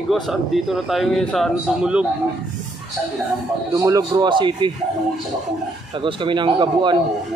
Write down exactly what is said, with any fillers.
Amigos, andito na tayo ngayon sa ano, Dumulog Dumulog, Roa City. Tagos kami ng Gabuan.